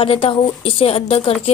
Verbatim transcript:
देता हूँ इसे अंदर करके।